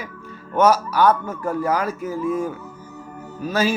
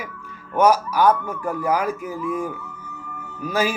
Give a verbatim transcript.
वह आत्म कल्याण के लिए नहीं